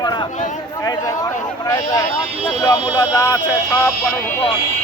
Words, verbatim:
এই যে গণভবন, এই যে মূলা মূলা যা আছে সব গণভবন।